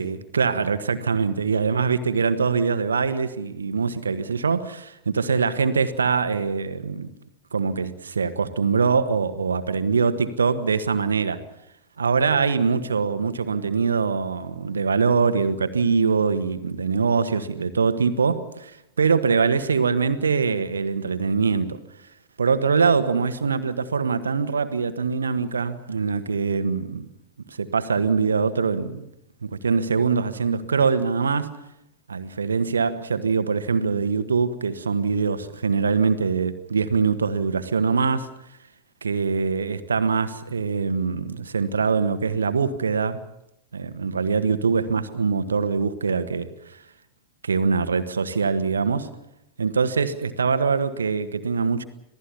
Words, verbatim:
Sí, claro, exactamente. Y además viste que eran todos videos de bailes y, y música y qué sé yo. Entonces la gente está eh, como que se acostumbró o, o aprendió TikTok de esa manera. Ahora hay mucho, mucho contenido de valor y educativo y de negocios y de todo tipo, pero prevalece igualmente el entretenimiento. Por otro lado, como es una plataforma tan rápida, tan dinámica, en la que se pasa de un video a otro en cuestión de segundos haciendo scroll nada más, a diferencia, ya te digo, por ejemplo, de YouTube, que son videos generalmente de diez minutos de duración o más, que está más eh, centrado en lo que es la búsqueda. Eh, en realidad YouTube es más un motor de búsqueda que, que una red social, digamos. Entonces está bárbaro que, que tenga mucho